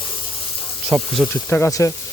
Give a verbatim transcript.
সব কিছু ঠিকঠাক আছে।